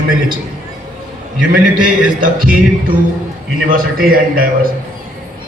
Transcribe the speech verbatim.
Humility. Humility is the key to university and diversity.